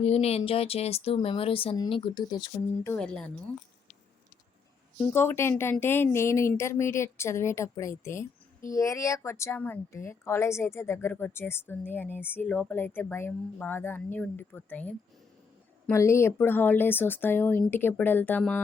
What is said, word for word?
వ్యూని ఎంజాయ్ చేస్తూ మెమరీస్ అన్నీ గుర్తుకు తెచ్చుకుంటూ వెళ్ళాను. ఇంకొకటి ఏంటంటే, నేను ఇంటర్మీడియట్ చదివేటప్పుడైతే ఈ ఏరియాకి వచ్చామంటే కాలేజ్ అయితే దగ్గరకు వచ్చేస్తుంది అనేసి లోపలైతే భయం, బాధ అన్నీ ఉండిపోతాయి. మళ్ళీ ఎప్పుడు హాలిడేస్ వస్తాయో, ఇంటికి ఎప్పుడు వెళ్తామా